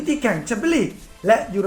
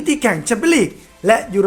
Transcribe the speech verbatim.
ที่แข่งแชมเปี้ยนลีกและยูโร